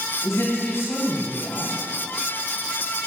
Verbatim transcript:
Is it too soon?